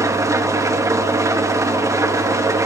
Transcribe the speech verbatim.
(no speech)